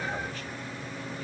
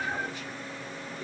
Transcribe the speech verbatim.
(no speech)